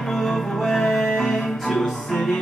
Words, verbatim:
Move away to a city